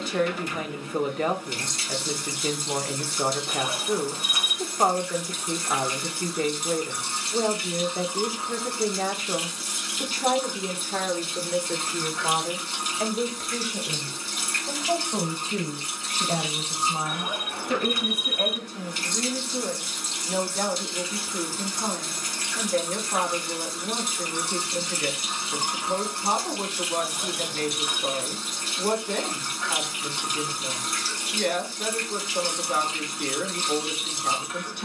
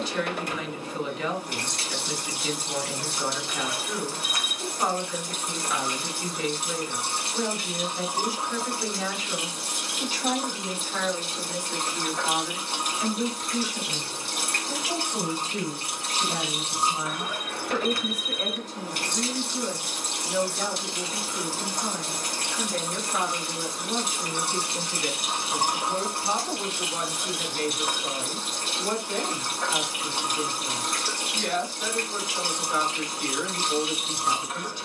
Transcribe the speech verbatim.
Charity plane in Philadelphia, as Mister Dinsmore and his daughter passed through, it followed them to Cook Island a few days later. Well, dear, that is perfectly natural. To try to be entirely submissive to your father and wait patiently, and hopefully, too, she added with a smile, for if Mister Egerton is really good, no doubt it will be proved in time. And then your father will at once bring your kids into it. But suppose Papa was the one who had made this story. What then? Asked Mister Dinsmore. Yes, that is what some of the doctors here and the oldest Republicans